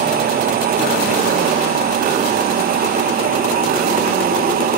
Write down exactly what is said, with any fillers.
(no speech)